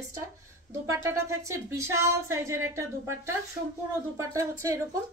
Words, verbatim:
দুপাট্টাটা থাকছে বিশাল সাইজের একটা দুপাট্টা, সম্পূর্ণ দুপাট্টা হচ্ছে এরকম